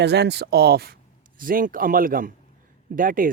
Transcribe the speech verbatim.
presence of zinc amalgam, that is